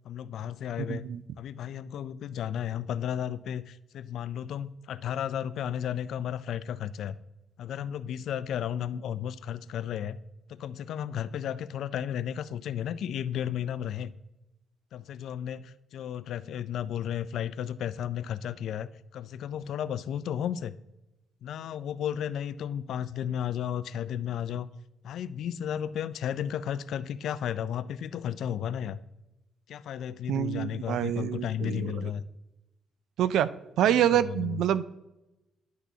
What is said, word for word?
हम लोग बाहर से आए हुए हैं। हम्म। अभी भाई हमको अभी कुछ जाना है, हम पंद्रह हजार रुपये सिर्फ मान लो तुम, अट्ठारह हजार रुपये आने जाने का हमारा फ्लाइट का खर्चा है। अगर हम लोग बीस हजार के अराउंड हम ऑलमोस्ट खर्च कर रहे हैं, तो कम से कम हम घर पे जाके थोड़ा टाइम रहने का सोचेंगे ना, कि एक डेढ़ महीना हम रहें। तब से जो हमने, जो ट्रैफिक इतना बोल रहे हैं, फ्लाइट का जो पैसा हमने खर्चा किया है, कम से कम वो थोड़ा वसूल तो हो हमसे ना। वो बोल रहे हैं नहीं तुम पाँच दिन में आ जाओ, छह दिन में आ जाओ। भाई बीस हजार रुपये हम छह दिन का खर्च करके क्या फायदा, वहां पे भी तो खर्चा होगा ना यार। क्या फायदा इतनी दूर जाने हम्म, का, अभी भाई हमको टाइम भी नहीं सही मिल बात है। रहा है। तो क्या भाई, क्या अगर करूँ अभी मैं। मतलब